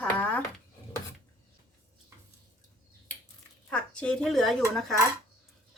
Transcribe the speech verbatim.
ค่ะผักชีที่เหลืออยู่นะคะ